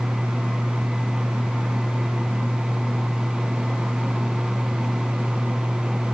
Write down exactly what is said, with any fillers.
(no speech)